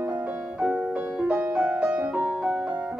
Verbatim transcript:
(no speech)